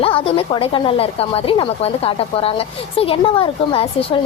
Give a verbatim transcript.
அதுவுமே கொடைக்கானலில் இருக்க மாதிரி நமக்கு வந்து காட்ட போகிறாங்க. ஸோ என்னவா இருக்கும் ஆஸ் யூஷுவல்